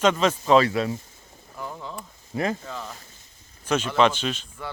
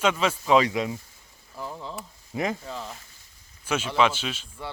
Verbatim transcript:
That was poison. O no. Nie? Ja. Co się ale patrzysz?